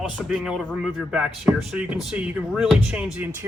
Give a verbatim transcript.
Also being able to remove your backs here. So you can see you can really change the interior